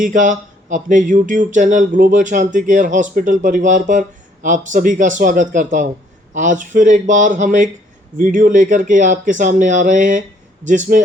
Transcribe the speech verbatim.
का अपने YouTube channel global शांति care hospital परिवार पर आप सभी का स्वागत करता हूं। आज फिर एक बार हम एक वीडियो लेकर के आपके सामने आ रहे हैं जिसमें